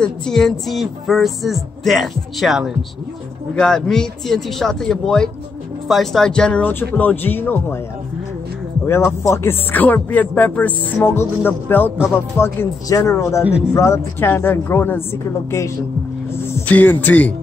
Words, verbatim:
The T N T versus Death Challenge. We got me, T N T, shout to your boy, five star general, triple O G, you know who I am. We have a fucking scorpion pepper smuggled in the belt of a fucking general that been brought up to Canada and grown in a secret location. T N T.